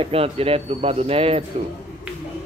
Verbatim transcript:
Canto direto do Bar do Neto.